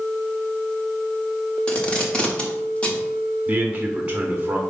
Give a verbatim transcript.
The innkeeper turned to Frank.